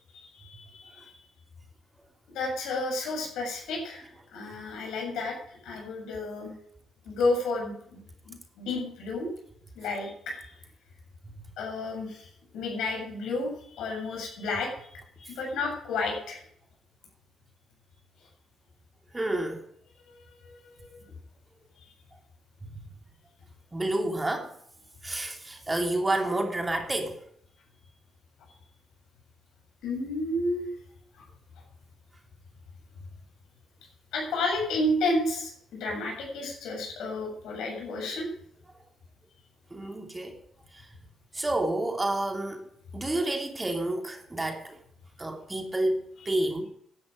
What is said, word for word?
That's uh, so specific. Uh, I like that. I would uh, go for deep blue, like um, midnight blue, almost black, but not quite. Hmm. Blue, huh? Uh, you are more dramatic. Mm, I'll call it intense. Dramatic is just a polite version. Mm, okay. So, um, do you really think that uh, people paint